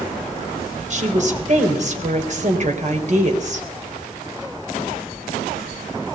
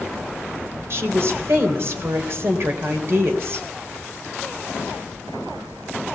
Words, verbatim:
She was famous for eccentric ideas.